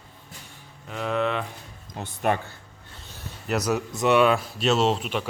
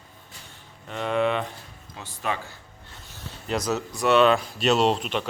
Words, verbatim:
Е, ось так. Я заділував тут